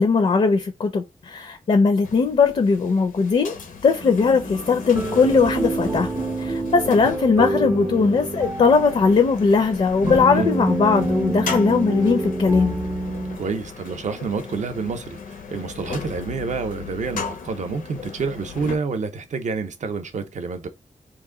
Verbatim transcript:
بيستخدموا العربي في الكتب، لمّا الاتنين برضه بيبقوا موجودين الطفل بيعرف يستخدم كل واحدة في وقتها. مثلًا في المغرب وتونس الطلبة اتعلموا باللهجة وبالعربي مع بعض وده خلاهم مرنين في الكلام. كويس. طب لو شرحنا المواد كلها بالمصري، المصطلحات العلمية بقى والأدبية المعقدة ممكن تتشرح بسهولة والّا تحتاج يعني نستخدم شوية كلمات